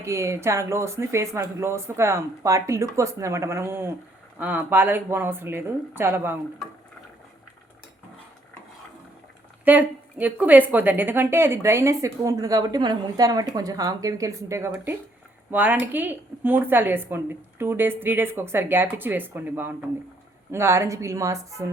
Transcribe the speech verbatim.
చాలా గ్లో వస్తుంది, ఫేస్ మనకి గ్లో వస్తుంది, ఒక పార్టీ లుక్ వస్తుంది అనమాట. మనము పార్లర్కి పోనవసరం లేదు, చాలా బాగుంటుంది. ఎక్కువ వేసుకోవద్దండి, ఎందుకంటే అది డ్రైనెస్ ఎక్కువ ఉంటుంది కాబట్టి మనకు ముల్తాన్ బట్టి కొంచెం హార్మ్ కెమికల్స్ ఉంటాయి కాబట్టి వారానికి మూడు సార్లు వేసుకోండి. టూ డేస్ త్రీ డేస్కి ఒకసారి గ్యాప్ ఇచ్చి వేసుకోండి, బాగుంటుంది. ఇంకా ఆరెంజ్ పీల్ మాస్క్స్